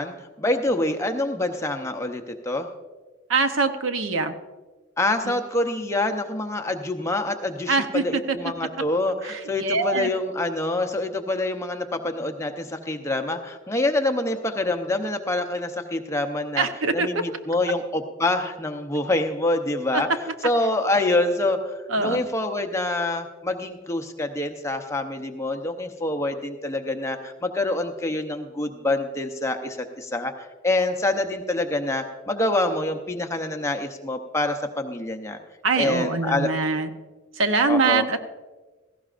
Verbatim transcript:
By the way, anong bansa nga ulit ito? Ah, South Korea. Ah, South Korea. Naku, mga adyuma at adyushi pala itong mga to. So ito yes. pala yung ano, so ito pala yung mga napapanood natin sa K-drama. Ngayon alam mo na yung pakiramdam na, na parang ka na sa K-drama na namimit mo yung opa ng buhay mo, di ba? So ayun, so looking forward na maging close ka din sa family mo. Looking forward din talaga na magkaroon kayo ng good bond din sa isa't isa. And sana din talaga na magawa mo yung pinakananais mo para sa pamilya niya. Ay, And, oo naman. Salamat. Oo. At